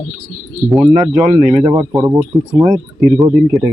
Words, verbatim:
বন্যার জল নেমে যাওয়ার পরবর্তী সময়ে দীর্ঘদিন কেটে